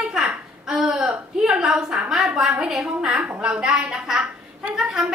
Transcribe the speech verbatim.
ใช่ค่ะเอ่อที่เราสามารถวางไว้ในห้องน้ำของเราได้นะคะท่านก็ทำ